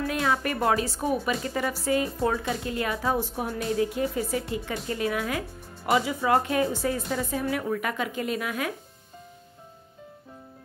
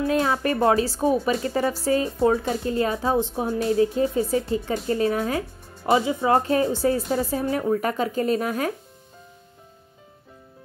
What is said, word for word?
हमने यहाँ पे बॉडीज़ को ऊपर की तरफ से फोल्ड करके लिया था, उसको हमने देखिए फिर से ठीक करके लेना है और जो फ्रॉक है उसे इस तरह से हमने उल्टा करके लेना है।